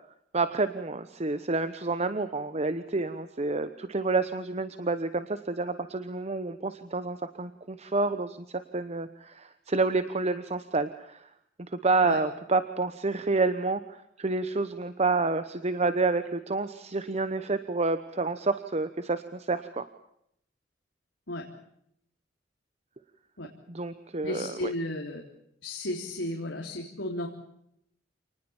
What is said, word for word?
Bah, après bon, heu, c'est c'est la même chose en amour en réalité, hein. C'est, heu, toutes les relations humaines sont basées comme ça, c'est-à-dire à partir du moment où on pense être dans un certain confort, dans une certaine, heu c'est là où les problèmes s'installent. On peut pas, Ouais. heu, on peut pas penser réellement que les choses vont pas, heu, se dégrader avec le temps si rien n'est fait pour, heu, pour faire en sorte, heu, que ça se conserve, quoi. Ouais. Ouais. Donc Mais heu, c'est ouais. le c'est c'est voilà, c'est pour n'en